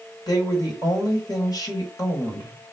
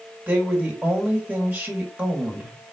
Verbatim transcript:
They were the only things she owned.